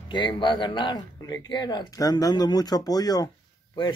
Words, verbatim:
¿Quién va a ganar? Le quiera. ¿Están dando mucho apoyo? Pues